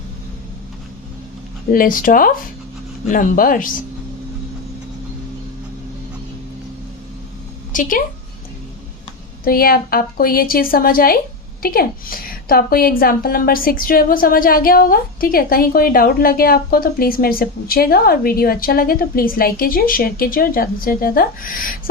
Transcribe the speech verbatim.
List of numbers. ठीक है, तो ये आप, आपको ये चीज समझ आई. ठीक है, तो आपको ये एग्जाम्पल नंबर सिक्स जो है वो समझ आ गया होगा. ठीक है, कहीं कोई डाउट लगे आपको तो प्लीज मेरे से पूछिएगा, और वीडियो अच्छा लगे तो प्लीज लाइक कीजिए, शेयर कीजिए और ज्यादा से ज्यादा